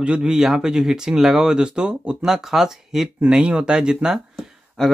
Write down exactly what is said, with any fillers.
बावजूद भी यहाँ पे जो हीट सिंक लगा हुआ है दोस्तों उतना खास हीट नहीं होता है जितना